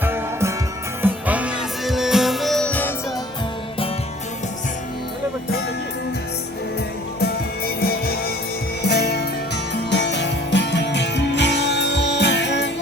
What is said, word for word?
(no speech)